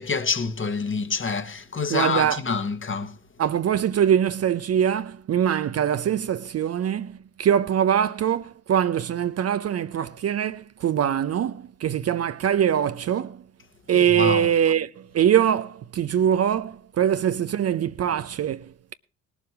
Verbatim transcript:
piaciuto lì? Cioè, cosa Guarda, ti manca? a proposito di nostalgia, mi manca la sensazione che ho provato quando sono entrato nel quartiere cubano che si chiama Calle Ocho Wow. e, e io ti giuro, quella sensazione di pace